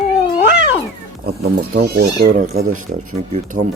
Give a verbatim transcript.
Atlamaktan korkuyor arkadaşlar. Çünkü tam